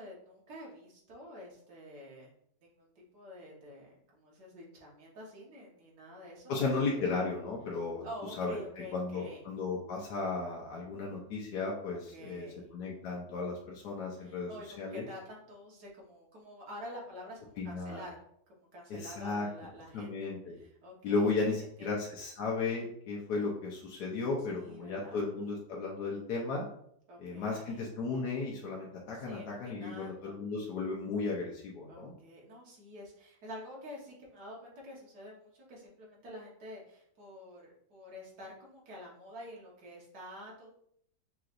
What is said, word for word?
Eh, nunca he visto este ningún tipo de, de como dices, linchamiento así, ni, ni nada de O eso. sea, no literario, ¿no? Pero tú Oh, ok, sabes ok, que ok. cuando cuando pasa alguna noticia, Ok. pues, eh, se conectan todas las personas en redes No, y como que sociales, tratan todos de como como ahora la palabra es como opinar. cancelar, como cancelar la la Exacto, la la gente. justamente. Y luego Okey, ya ni siquiera entiendo. se sabe qué fue lo que sucedió, pero Sí, como ya todo ¿verdad? el mundo está hablando del tema, eh, más gente Okey. se une y solamente atacan, Sí, atacan y, bueno, todo el opinando. mundo se vuelve muy agresivo, ¿no? Okey. No, sí, es es algo que sí que me he dado cuenta que sucede mucho, que simplemente la gente por por estar como que a la moda y en lo que está todo